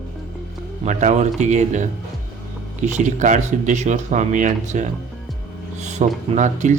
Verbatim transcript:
मठावरती गेलं की श्री काडसिद्धेश्वर स्वामी यांचं स्वप्नातील